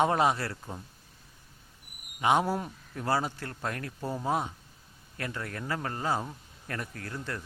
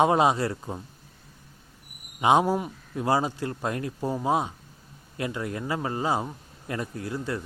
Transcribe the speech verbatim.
ஆவலாக இருக்கும். நாமும் விமானத்தில் பயணிப்போமா என்ற எண்ணமெல்லாம் எனக்கு இருந்தது.